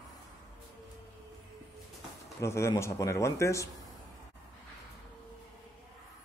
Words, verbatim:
Procedemos a poner guantes.